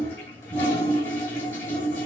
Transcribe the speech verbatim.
(no speech)